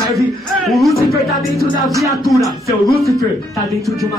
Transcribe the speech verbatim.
O Lúcifer tá dentro da viatura. Seu Lúcifer tá dentro de uma